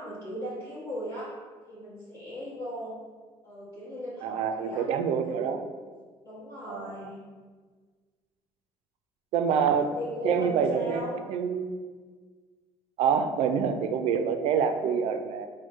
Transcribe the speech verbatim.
mà kiểu đang thiếu người á thì mình sẽ vô, ừ, kiểu như lên À, họp vậy mình sẽ á. nhắn luôn vô đó. Đúng rồi. Nhưng mà Công việc của theo như mình vậy là theo sao? theo ờ mình hả, thì công việc của mình sẽ làm từ giờ rồi mà.